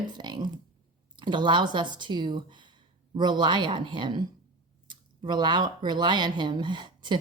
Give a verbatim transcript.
thing. It allows us to rely on him, rely, rely on him to